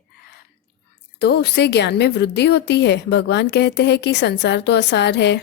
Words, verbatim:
तो उससे ज्ञान में वृद्धि होती है। भगवान कहते हैं कि संसार तो असार है,